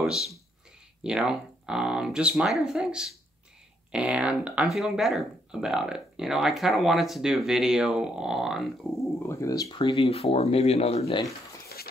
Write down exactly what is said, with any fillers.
You know, um, just minor things. And I'm feeling better about it. You know, I kind of wanted to do a video on, ooh, look at this preview for maybe another day.